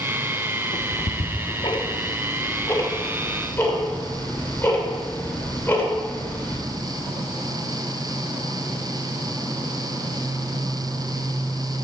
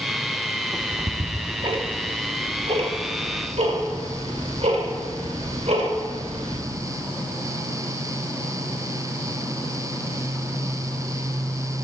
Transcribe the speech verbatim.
(no speech)